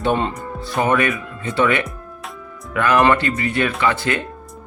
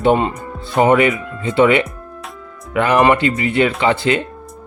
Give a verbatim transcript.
একদম শহরের ভেতরে রাঙামাটি ব্রিজের কাছে